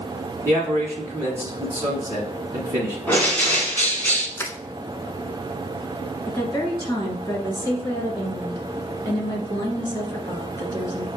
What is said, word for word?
The apparition commenced with sunset and finished. At that very time, Fred was safely out of England, and in my blindness I forgot that there was a